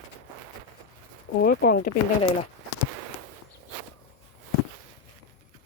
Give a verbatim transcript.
โอ้ยกล่องจะเป็นจังไดล่ะ